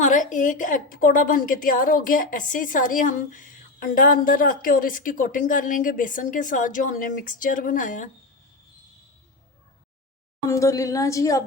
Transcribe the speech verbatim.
हमारा एक एग पकौड़ा बन के तैयार हो गया। ऐसे ही सारी हम अंडा अंदर रख के और इसकी कोटिंग कर लेंगे बेसन के साथ जो हमने मिक्सचर बनाया। अल्हम्दुलिल्लाह जी, आप